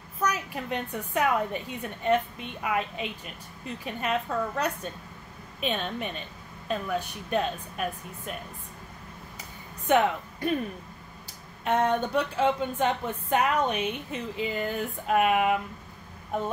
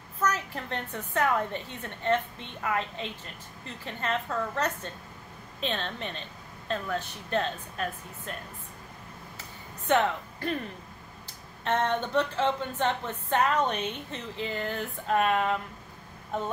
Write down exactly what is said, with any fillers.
Frank convinces Sally that he's an F B I agent who can have her arrested in a minute, unless she does as he says. So, uh, the book opens up with Sally, who is um,